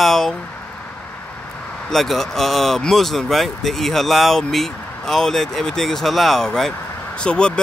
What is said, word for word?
like a, a, a Muslim, right? They eat halal meat, all that, everything is halal, right? So what